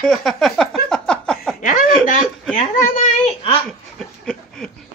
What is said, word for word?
やだやらない。あ